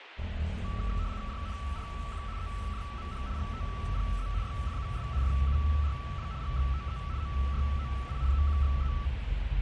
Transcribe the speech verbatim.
(no speech)